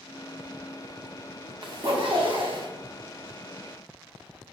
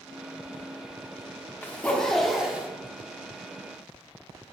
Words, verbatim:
(no speech)